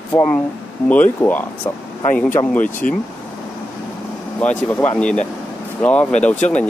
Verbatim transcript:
form mới của hai nghìn không trăm mười chín. Và anh chị và các bạn nhìn này, nó về đầu trước này